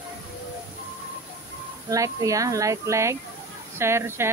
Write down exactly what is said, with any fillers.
like ya, like like share share